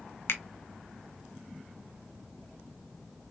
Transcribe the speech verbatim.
(no speech)